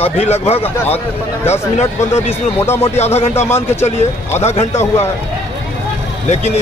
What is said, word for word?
अभी लगभग दस मिनट पंद्रह बीस मिनट मोटा मोटी आधा घंटा मान के चलिए, आधा घंटा हुआ है, लेकिन